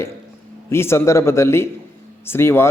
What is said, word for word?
ಈ ಸಂದರ್ಭದಲ್ಲಿ ಶ್ರೀ